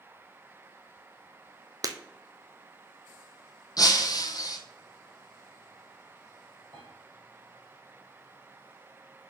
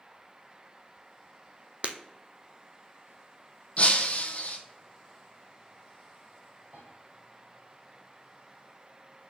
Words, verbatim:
(no speech)